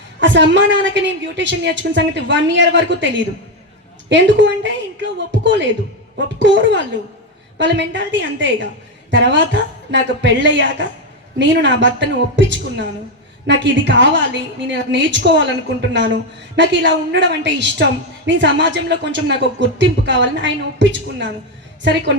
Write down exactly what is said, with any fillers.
అసలు అమ్మా నాన్నకి నేను బ్యూటిషియన్ నేర్చుకున్న సంగతి వన్ ఇయర్ వరకు తెలియదు. ఎందుకు అంటే ఇంట్లో ఒప్పుకోలేదు, ఒప్పుకోరు వాళ్ళు, వాళ్ళ మెంటాలిటీ అంతే. ఇక తర్వాత నాకు పెళ్ళయ్యాక నేను నా భర్తను ఒప్పించుకున్నాను. నాకు ఇది కావాలి, నేను నేర్చుకోవాలనుకుంటున్నాను, నాకు ఇలా ఉండడం అంటే ఇష్టం, నేను సమాజంలో కొంచెం నాకు ఒక గుర్తింపు కావాలని ఆయన ఒప్పించుకున్నాను. సరే కొన్ని